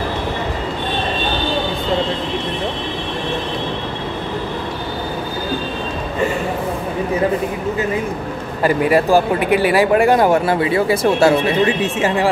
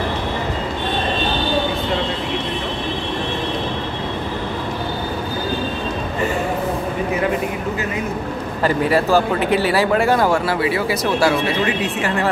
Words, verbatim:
तेरा भी टिकट लूँ कि नहीं लूँ? अरे मेरा तो आपको टिकट लेना ही पड़ेगा ना, वरना वीडियो कैसे उतारोगे? थोड़ी टीसी आने वाला